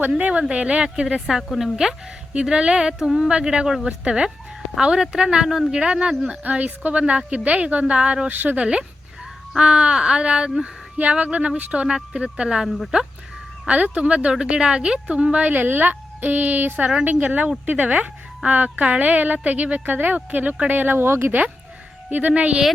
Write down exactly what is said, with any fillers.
ಒಂದೇ ಒಂದು ಎಲೆ ಹಾಕಿದರೆ ಸಾಕು ನಿಮಗೆ, ಇದರಲ್ಲೇ ತುಂಬ ಗಿಡಗಳು ಬರ್ತವೆ. ಅವ್ರ ಹತ್ರ ನಾನೊಂದು ಗಿಡನ ಇಸ್ಕೊಬಂದು ಹಾಕಿದ್ದೆ ಈಗ ಒಂದು ಆರು ವರ್ಷದಲ್ಲಿ. ಯಾವಾಗಲೂ ನಮಗೆ ಸ್ಟೋನ್ ಆಗ್ತಿರುತ್ತಲ್ಲ ಅಂದ್ಬಿಟ್ಟು ಅದು ತುಂಬ ದೊಡ್ಡ ಗಿಡ ಆಗಿ ತುಂಬ ಇಲ್ಲೆಲ್ಲ ಈ ಸರೌಂಡಿಂಗ್ ಎಲ್ಲ ಹುಟ್ಟಿದ್ದಾವೆ. ಕಳೆ ಎಲ್ಲ ತೆಗಿಬೇಕಾದ್ರೆ ಕೆಲವು ಕಡೆ ಎಲ್ಲ ಹೋಗಿದೆ. ಇದನ್ನು ಏನು